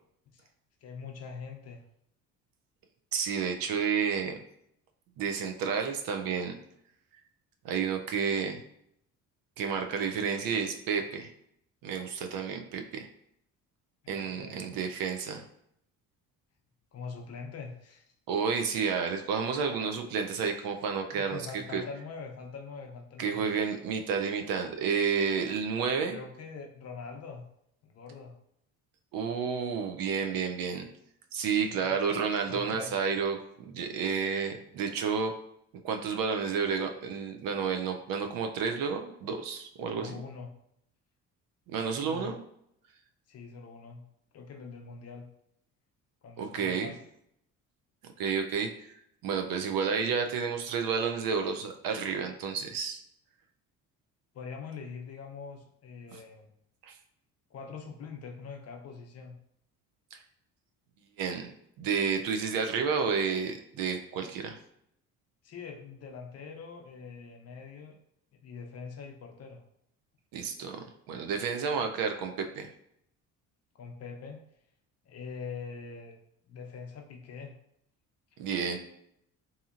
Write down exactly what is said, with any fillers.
Es que hay mucha gente. Sí, de hecho de, de centrales también hay uno que, que marca la diferencia y es Pepe. Me gusta también Pepe en, en defensa. Como suplente. Hoy sí, a ver, escojamos algunos suplentes ahí como para no Porque quedarnos fa- que, falta el que, nueve, falta el nueve, falta el que nueve. jueguen mitad y mitad. Eh, el Creo nueve. que Ronaldo, el gordo. Uh, bien, bien, bien. Sí, Ese, claro, ese, ese Ronaldo es bueno. Nazairo. Eh, de hecho, ¿cuántos balones de oro gan- ganó él? ¿No? ¿Ganó como tres luego? ¿Dos? O algo Solo así. uno. ¿Ganó solo uno? Sí, solo uno. Creo que desde el Mundial, cuando Ok, estuvo más. ok, ok. Bueno, pues igual ahí ya tenemos tres balones de oro arriba, entonces. Podríamos elegir, digamos, eh, cuatro suplentes, uno de cada posición. Bien. De, ¿tú dices de arriba o de, de cualquiera? Sí, de- delantero, eh, medio y defensa y portero. Listo. Bueno, defensa me va a quedar con Pepe. Con Pepe. Eh, defensa Piqué. Bien.